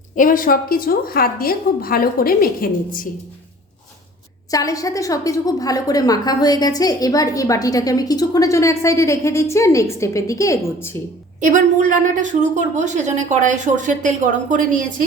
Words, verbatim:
এবার সব কিছু হাত দিয়ে খুব ভালো করে মেখে নিচ্ছি। চালের সাথে সব কিছু খুব ভালো করে মাখা হয়ে গেছে। এবার এই বাটিটাকে আমি কিছুক্ষণের জন্য এক সাইডে রেখে দিচ্ছি আর নেক্সট স্টেপের দিকে এগোচ্ছি। এবার মূল রান্নাটা শুরু করব, সেজন্য কড়াইয়ে সর্ষের তেল গরম করে নিয়েছি।